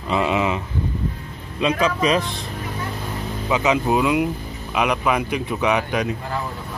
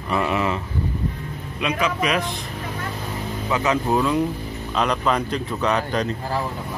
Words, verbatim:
Uh, uh. Lengkap guys, pakan burung, alat pancing juga ada nih.